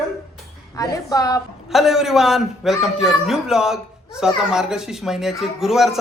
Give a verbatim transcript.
अरे बाप. Hello everyone, welcome to your new blog. स्वतः मार्गशीर्ष महिन्याचे गुरुवार